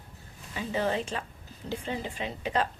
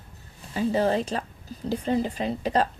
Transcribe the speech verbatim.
and ఇట్లా different డిఫరెంట్గా